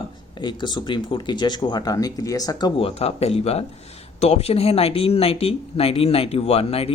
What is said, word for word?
एक supreme court के जज को हटाने के लिए, ऐसा कब हुआ था पहली बार? तो ऑप्शन है nineteen ninety, nineteen ninety one,